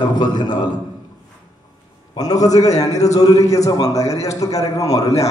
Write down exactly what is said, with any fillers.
खोलिदिनु होला भन्नु खोजेको यहाँनिर जरुरी के छ भन्दाखेरि यस्तो कार्यक्रमहरूले